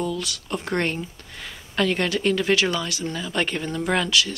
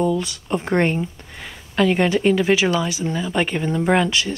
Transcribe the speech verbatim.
balls of green, and you're going to individualize them now by giving them branches.